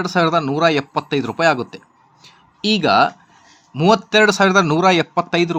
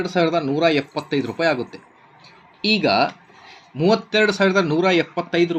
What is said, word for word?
ಎರಡು ಸಾವಿರದ ನೂರ ಎಪ್ಪತ್ತೈದು ರೂಪಾಯಿ ಆಗುತ್ತೆ. ಈಗ ಮೂವತ್ತೆರಡು ಸಾವಿರದ ನೂರ ಎಪ್ಪತ್ತೈದು